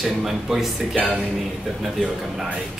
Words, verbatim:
Mae'n bwysig iawn i ni ddefnyddio Gymraeg